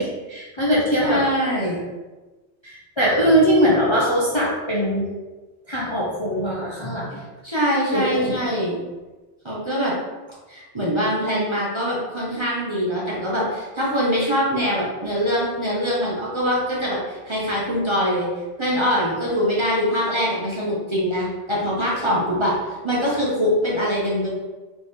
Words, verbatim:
ถ้าเกิดเทีใชยบแบบ่แต่อึ้งที่เหมือนแบบว่าเขาสักเป็นทางออกโค้งอะค่ะข้างหลังใช่ใช่ใช่เขาก็แบบเหมือนวางแพลนมาก็แบบค่อนข้างดีเนาะแต่ก็แบบถ้าคนไม่ชอบแนวแบบเนื้อเรื่องเนื้อเรื่องมันอ้อก็ว่าก็จะแบบคล้ายๆคุณจอยเลยเพื่อนอ้อยก็ดูไม่ได้ดูภาคแรกมันสนุกจริงนะแต่พอภาคสองปุ๊บอะมันก็คือคุกเป็นอะไรเดิม